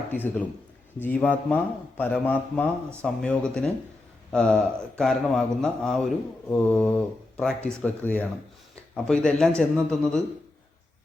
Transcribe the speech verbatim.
പ്രാക്ടീസുകളും ജീവാത്മാ പരമാത്മാ സംയോഗത്തിന് കാരണമാകുന്ന ആ ഒരു പ്രാക്ടീസ് പ്രക്രിയയാണ്. അപ്പോൾ ഇതെല്ലാം ചെന്നെത്തുന്നത്